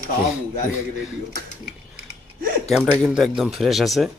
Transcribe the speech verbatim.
Camera কিন্তু একদম fresh আছে।